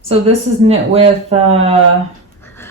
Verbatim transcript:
So this is knit with uh